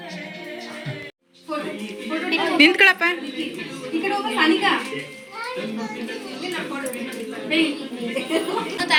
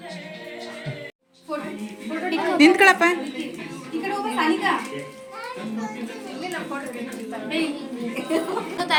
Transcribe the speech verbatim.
ನಿಂತ್ಕೊಳಪ್ಪ.